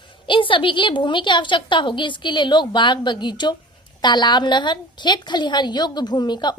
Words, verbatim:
इन सभी के लिए भूमि की आवश्यकता होगी। इसके लिए लोग बाग बगीचों, तालाब, नहर, खेत खलिहान योग्य भूमि का